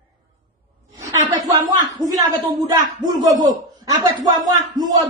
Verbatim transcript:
Après trois mois, vous venez avec ton Bouddha, boule gogo. Après trois mois, nous